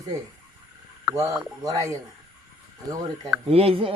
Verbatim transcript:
গড়াইয়ে না আমি ওরে